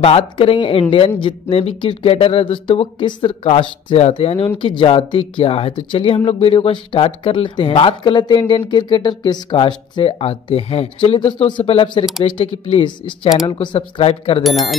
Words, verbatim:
बात करेंगे इंडियन जितने भी क्रिकेटर है दोस्तों वो किस कास्ट से आते हैं, यानी उनकी जाति क्या है। तो चलिए हम लोग वीडियो को स्टार्ट कर लेते हैं। बात कर लेते हैं इंडियन क्रिकेटर किस कास्ट से आते हैं। चलिए दोस्तों उससे पहले आपसे रिक्वेस्ट है कि प्लीज इस चैनल को सब्सक्राइब कर देना।